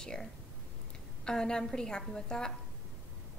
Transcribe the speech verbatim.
year. And I'm pretty happy with that.